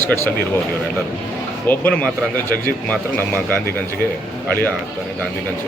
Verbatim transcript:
ಕಟ್ಸಲ್ಲಿ ಇರ್ಬೋದು ಇವರೆಲ್ಲರೂ. ಒಬ್ಬನು ಮಾತ್ರ ಅಂದರೆ ಜಗಜಿತ್ ಮಾತ್ರ ನಮ್ಮ ಗಾಂಧಿಗಂಜ್ಗೆ ಅಳಿಯ ಆಗ್ತಾನೆ. ಗಾಂಧಿಗಂಜ್